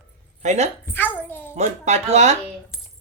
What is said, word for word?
है ना? मन पाठवा